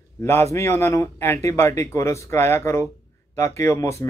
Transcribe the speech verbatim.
ਲਾਜ਼ਮੀ ਉਹਨਾਂ ਨੂੰ ਐਂਟੀਬਾਇਓਟਿਕ ਕੋਰਸ ਕਰਾਇਆ ਕਰੋ ਤਾਂ ਕਿ ਉਹ ਮੌਸਮੀ